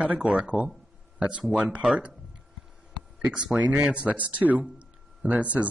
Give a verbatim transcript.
categorical. That's one part. Explain your answer. That's two. And then it says